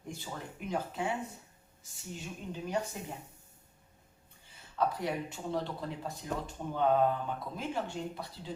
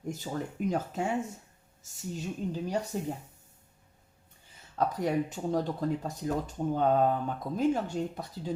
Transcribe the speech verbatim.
Et sur les une heure quinze, s'il joue une demi-heure, c'est bien. Après, il y a eu le tournoi, donc on est passé le tournoi à ma commune, donc j'ai parti de